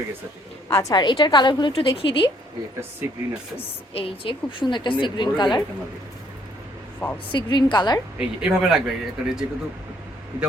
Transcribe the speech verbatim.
আচ্ছা আর এটার কালারগুলো একটু দেখিয়ে দিই। এটা সি গ্রিন আছে, এই যে খুব সুন্দর একটা sea green colour, wow sea green colour. এই এইভাবে লাগবে এটা যেহেতু